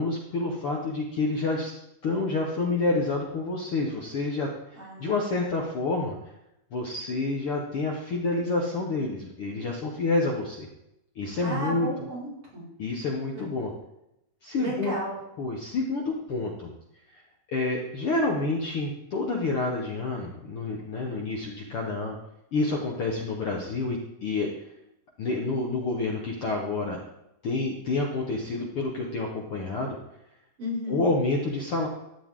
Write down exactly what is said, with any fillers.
pelo fato de que eles já estão já familiarizados com vocês. Vocês já, de uma certa forma, você já tem a fidelização deles. Eles já são fiéis a você. Isso é ah, muito, bom ponto. Isso é muito bom. Segundo, Legal. Pois, segundo ponto, é, geralmente em toda virada de ano, no, né, no início de cada ano, isso acontece no Brasil e, e no, no governo que está agora tem, tem acontecido, pelo que eu tenho acompanhado, uhum. o aumento de salário.